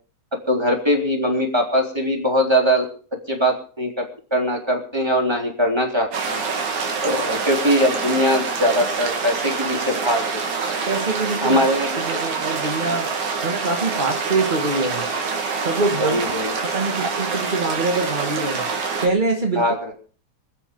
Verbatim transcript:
अब तो घर पे भी मम्मी पापा से भी बहुत ज्यादा बच्चे बात नहीं कर, करना करते हैं और ना ही करना चाहते हैं। तो क्योंकि अब दुनिया ज्यादातर पैसे के पीछे भाग रही है। पैसे के पीछे हमारे पैसे के पीछे दुनिया जो है काफ़ी फास्ट पेस हो गई है। सब लोग भाग पता नहीं किस किस तरीके भाग रहे हैं, पर भाग नहीं रहे। पहले ऐसे बिल्कुल भाग